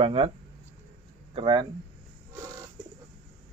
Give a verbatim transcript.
banget, keren.